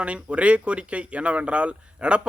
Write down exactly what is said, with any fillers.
ஒரே கோரிக்கை என்னவென்றால் எடப்பாடி